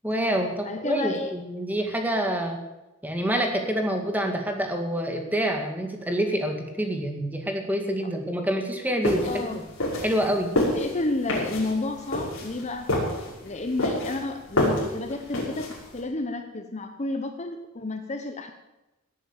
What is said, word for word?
واو! طب بعد كده بقى كويس، إيه يعني دي حاجة يعني مَلَكة كده موجودة عند حد أو إبداع إن أنتِ تألّفي أو تكتبي يعني دي حاجة كويسة جدًا، طب ما كمّلتيش فيها ليه؟ حلو، آه. حلو أوي. لقيت ال الموضوع صعب ليه بقى؟ لإن أنا لمّا كنت باجي أكتب كده كنت لازم أركّز مع كل بطل وما انساش الأحداث.